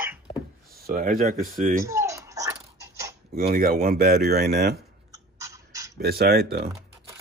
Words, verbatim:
So as y'all can see, we only got one battery right now. But it's all right though.